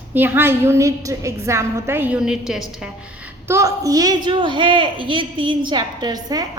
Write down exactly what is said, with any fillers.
यहाँ unit exam होता है, यूनिट टेस्ट है। तो ये जो है ये तीन चैप्टर्स हैं